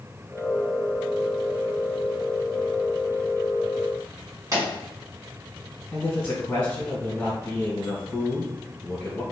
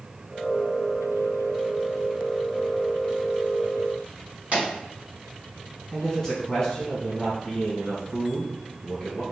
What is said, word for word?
And if it's a question of there not being enough food, look at what